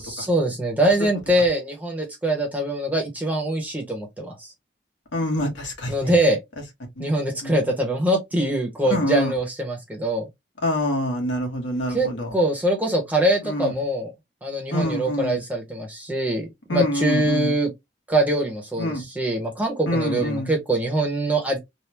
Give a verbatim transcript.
とか。そうですね、大前提、日本で作られた食べ物が一番美味しいと思ってます。うん、ま、確かにね。ので、確かに日本ね。で作られた食べ物っていう、こう、ジャンうんうん。ルをしてますけど。ああ、なるほどなるほど。結構それこそカレーとかうん。も、あの、日う本にローカライんうん。ズされてますし、ま、うんうんうん。中華料理もそうですうん。し、ま、韓国の料理もうんうん。結構日本のあ